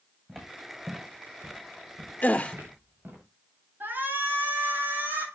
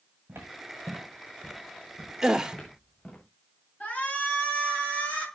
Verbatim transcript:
Ugh.